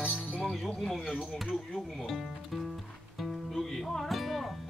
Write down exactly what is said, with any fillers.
구멍이 요 구멍이야. 요 구멍, 요, 요 구멍. 여기. 어, 알았어.